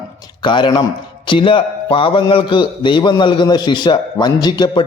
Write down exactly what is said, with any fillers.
കാരണം ചില പാവങ്ങൾക്ക് ദൈവം നൽകുന്ന ശിക്ഷ വഞ്ചിക്കപ്പെട്ട